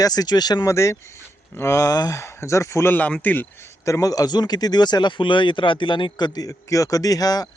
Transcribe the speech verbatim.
या सिच्युएशनमध्ये जर फुलं लांबतील तर मग अजून किती दिवस याला फुलं येत राहतील आणि कधी कधी ह्या